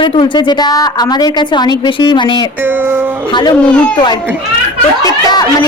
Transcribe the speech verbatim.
তুলছে, যেটা আমাদের কাছে অনেক বেশি মানে ভালো মুহূর্ত আর কি। প্রত্যেকটা মানে